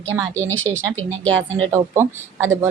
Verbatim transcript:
ക്ക് മാറ്റിയതിന് ശേഷം പിന്നെ ഗ്യാസിൻ്റെ ടോപ്പും അതുപോലെ